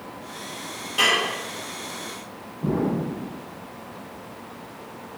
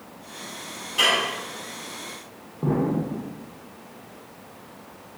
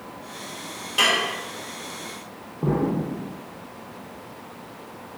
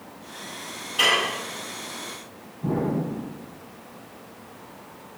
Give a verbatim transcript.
(no speech)